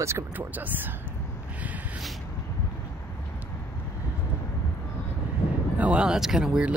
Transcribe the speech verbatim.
It's coming towards us. Oh wow, that's kind of weird.